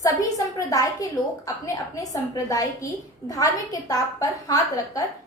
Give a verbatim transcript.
सभी संप्रदाय के लोग अपने अपने संप्रदाय की धार्मिक किताब पर हाथ रखकर